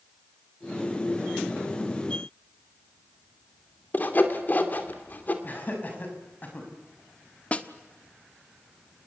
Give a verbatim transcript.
(no speech)